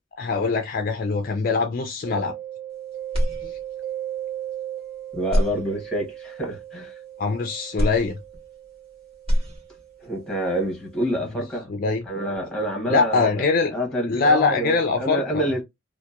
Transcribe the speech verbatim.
هقول لك حاجة حلوة، كان بيلعب نص ملعب. لا برضه مش فاكر. عمرو السولية. انت مش بتقول عمرو لأفارقة؟ السولية. انا انا عمال لا غير ال... اه لا لا ترجعه. غير انا انا الأفارقة. اللي